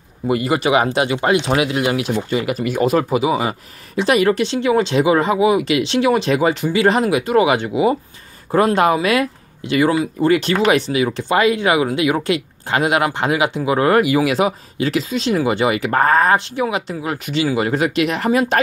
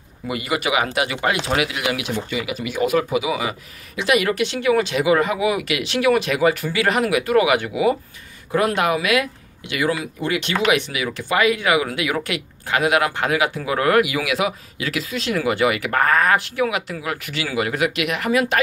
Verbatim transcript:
뭐 이것저것 안 따지고 빨리 전해드리려는 게 제 목적이니까 좀 어설퍼도 어. 일단 이렇게 신경을 제거를 하고 이렇게 신경을 제거할 준비를 하는 거예요. 뚫어가지고. 그런 다음에 이제 요런 우리 기구가 있습니다. 이렇게 파일이라 그러는데 이렇게 가느다란 바늘 같은 거를 이용해서 이렇게 쑤시는 거죠. 이렇게 막 신경 같은 걸 죽이는 거죠. 그래서 이렇게 하면 딸